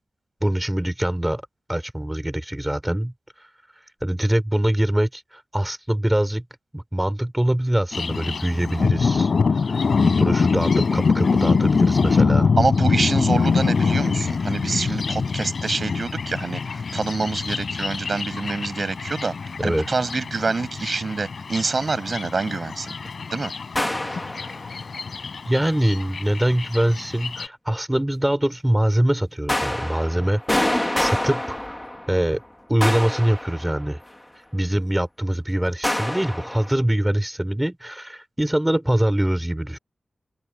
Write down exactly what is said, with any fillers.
Bunun için bir dükkan da açmamız gerekecek zaten. Yani direkt buna girmek aslında birazcık bak, mantıklı olabilir aslında, böyle büyüyebiliriz. Broşür dağıtıp kapı kapı dağıtabiliriz mesela. Ama bu işin zorluğu da ne biliyor musun? Hani biz şimdi podcast'te şey diyorduk ya, hani tanınmamız gerekiyor, önceden bilinmemiz gerekiyor da hani bu Evet. tarz bir güvenlik işinde insanlar bize neden güvensin? Değil mi? Yani neden güvensin? Aslında biz daha doğrusu malzeme satıyoruz yani. Malzeme satıp e, uygulamasını yapıyoruz yani. Bizim yaptığımız bir güvenlik sistemi değil bu. Hazır bir güvenlik sistemini insanlara pazarlıyoruz gibi düşün.